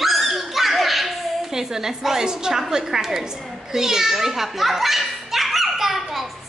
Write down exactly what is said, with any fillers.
Okay, so next one is chocolate crackers. Creed is very happy about this.